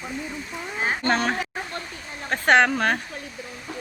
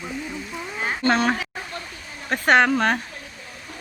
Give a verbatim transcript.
mga kasama.